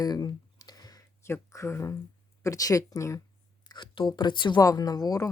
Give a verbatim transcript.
як причетні, хто працював на ворога.